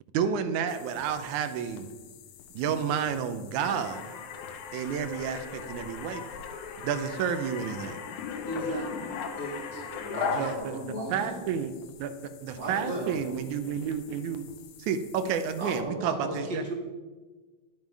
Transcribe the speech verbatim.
doing that without having your mind on God in every aspect and every way doesn't serve you anything. The, the fasting, the, the, the fasting, when you, when you, when you see, okay, again, we talk about this.